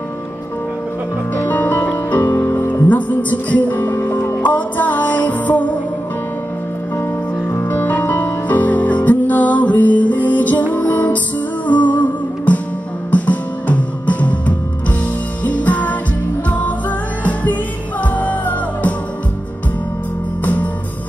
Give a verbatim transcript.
Nothing to kill or die for, and no religion too. Imagine all the people